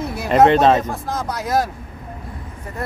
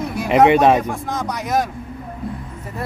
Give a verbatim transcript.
É verdade. Você